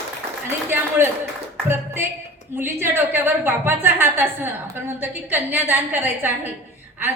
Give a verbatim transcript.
आणि त्यामुळं प्रत्येक मुलीच्या डोक्यावर बापाचा हात असणं, आपण म्हणतो की कन्यादान करायचं आहे.